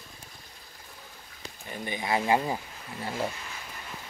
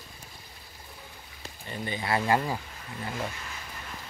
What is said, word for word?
Em thì hai nhánh nha, hai nhánh đây.